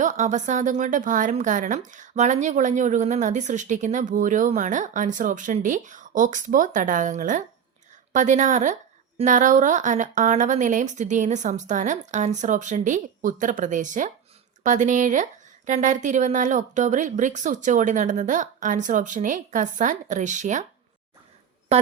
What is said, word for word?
അവസാദങ്ങളുടെ ഭാരം കാരണം വളഞ്ഞു കുളഞ്ഞു ഒഴുകുന്ന നദി സൃഷ്ടിക്കുന്ന ഭൂരവുമാണ് ആൻസർ ഓപ്ഷൻ ഡി ഓക്സ്ബോ തടാകങ്ങള്. പതിനാറ് നറൗറ ആണവ നിലയം സ്ഥിതി ചെയ്യുന്ന സംസ്ഥാനം ആൻസർ ഓപ്ഷൻ ഡി ഉത്തർപ്രദേശ്. പതിനേഴ് രണ്ടായിരത്തി ഇരുപത്തിനാല് ഒക്ടോബറിൽ ബ്രിക്സ് ഉച്ചകോടി നടന്നത് answer option A Kazan Russia.